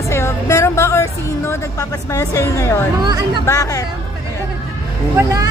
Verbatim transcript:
Sa'yo, meron ba or sino nagpapasmile sa'yo ngayon? Mga anak. Bakit? Wala.